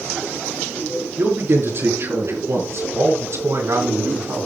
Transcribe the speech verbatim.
You'll begin to take charge at once of all that's going on in the new house.